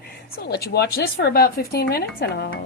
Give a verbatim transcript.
So I'll let you watch this for about fifteen minutes and I'll